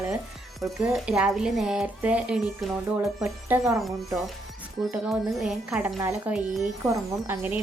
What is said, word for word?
അവൾക്ക് രാവിലെ നേരത്തെ എണീക്കണോണ്ട് അവൾ പെട്ടെന്ന് ഉറങ്ങും കേട്ടോ. സ്കൂളിട്ടൊക്കെ വന്ന് വേഗം കടന്നാലൊക്കെ വേഗം ഉറങ്ങും. അങ്ങനെ